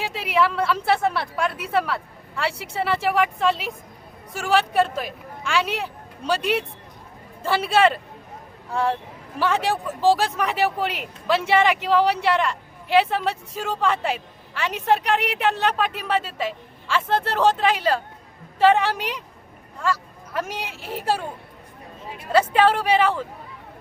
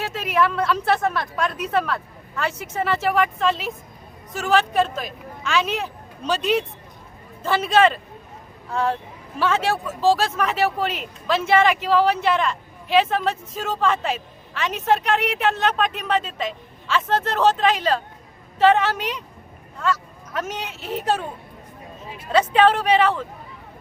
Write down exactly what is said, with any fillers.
तरी आमचा समाज पारधी समाज हा शिक्षणाच्या वाटचालीस सुरुवात करतोय आणि मधीच धनगर, महादेव बोगस महादेव कोळी, बंजारा किंवा वंजारा हे समाज सुरू पाहतायत आणि सरकारही त्यांना पाठिंबा देत आहे. असं जर होत राहिलं तर आम्ही आम्ही ही करू, रस्त्यावर उभे राहू.